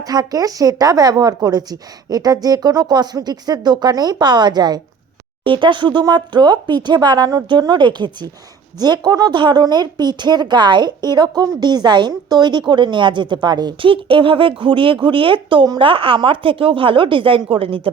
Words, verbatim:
থাকে সেটা ব্যবহার করেছি। এটা যে কোনো কসমেটিক্সের দোকানেই পাওয়া যায়। এটা শুধুমাত্র পিঠে বানানোর জন্য রেখেছি। যে কোনো ধরনের পিঠের গায়ে এরকম ডিজাইন তৈরি করে নেওয়া যেতে পারে। ঠিক এভাবে ঘুরিয়ে ঘুরিয়ে তোমরা আমার থেকেও ভালো ডিজাইন করে নিতে পারো।